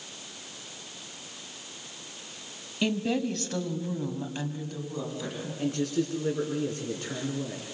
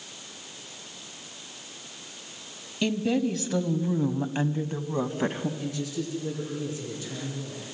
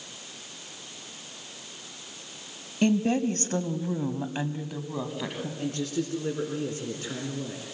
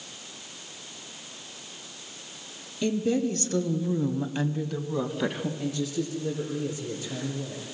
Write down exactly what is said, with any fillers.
In Betty's little room under the roof at home, and just as deliberately as he had turned away,